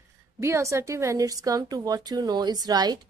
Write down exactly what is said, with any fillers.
Be assertive when it's come to what you know is right.